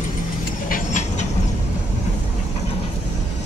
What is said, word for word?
(no speech)